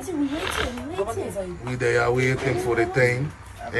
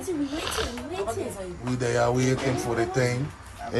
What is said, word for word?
Waiting, waiting. They are waiting for the thing.